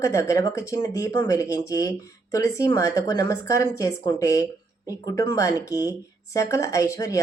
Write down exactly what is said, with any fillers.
దగ్గర ఒక చిన్న దీపం వెలిగించి తులసి మాతకు నమస్కారం చేసుకుంటే మీ కుటుంబానికి సకల ఐశ్వర్య